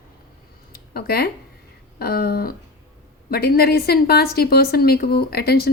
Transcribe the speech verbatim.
okay, but in the recent past ఈ person మీకు attention